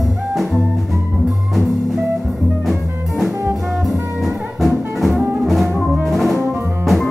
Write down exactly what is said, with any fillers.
(no speech)